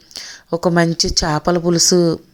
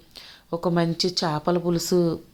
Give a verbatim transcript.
ఒక మంచి చేపల పులుసు,